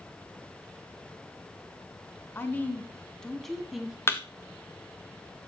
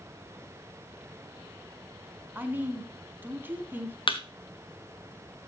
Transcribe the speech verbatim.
I mean, don't you think